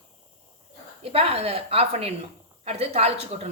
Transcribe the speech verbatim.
இப்போ அதை ஆஃப் பண்ணிடணும். அடுத்து தாளித்து கொட்டணும்.